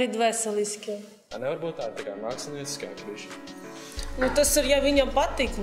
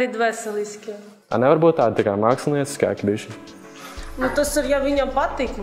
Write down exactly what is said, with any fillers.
Dvēseliski. A nevar būt tāda tā kā mākslinieckāka bišķi? Nu, tas ir, ja viņam patīk.